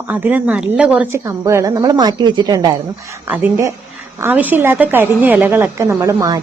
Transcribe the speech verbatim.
അതിന് നല്ല കുറച്ച് കമ്പുകൾ നമ്മൾ മാറ്റി വെച്ചിട്ടുണ്ടായിരുന്നു. അതിന്റെ ആവശ്യമില്ലാത്ത കരിഞ്ഞ ഇലകളൊക്കെ നമ്മൾ മാറ്റി